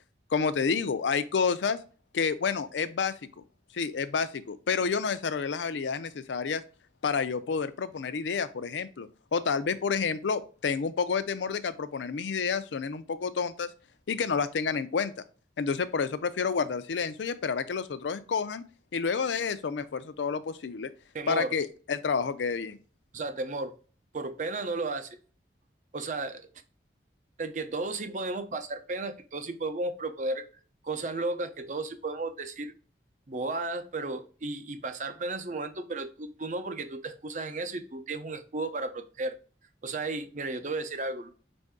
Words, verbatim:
Como te digo, hay cosas que, bueno, es básico, sí, es básico, pero yo no desarrollé las habilidades necesarias para yo poder proponer ideas, por ejemplo. O tal vez, por ejemplo, tengo un poco de temor de que al proponer mis ideas suenen un poco tontas y que no las tengan en cuenta. Entonces, por eso prefiero guardar silencio y esperar a que los otros escojan, y luego de eso me esfuerzo todo lo posible temor. Para que el trabajo quede bien. O sea, temor, por pena no lo hace. O sea, el que todos sí podemos pasar penas, que todos sí podemos proponer cosas locas, que todos sí podemos decir bobadas, pero, y, y pasar pena en su momento, pero tú, tú no, porque tú te excusas en eso y tú tienes un escudo para proteger. O sea, y mira, yo te voy a decir algo.